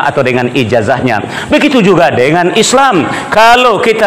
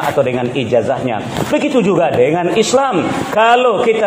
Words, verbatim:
atau dengan ijazahnya. Begitu juga dengan Islam. Kalau kita